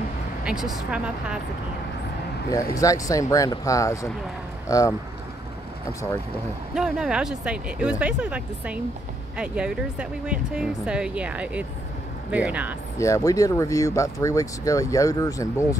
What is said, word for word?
Anxious to try my pies again. So. Yeah, exact same brand of pies. And yeah. um, I'm sorry, go ahead. No, no, I was just saying, it, it yeah. was basically like the same at Yoder's that we went to. Mm-hmm. So yeah, it's very yeah. nice. Yeah, we did a review about three weeks ago at Yoder's in Bulls